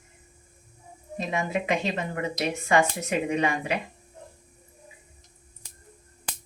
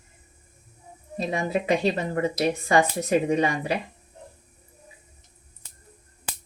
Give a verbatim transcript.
ಇಲ್ಲಾಂದರೆ ಕಹಿ ಬಂದ್ಬಿಡುತ್ತೆ ಸಾಸಿವೆ ಸಿಡಿದಿಲ್ಲ ಅಂದರೆ.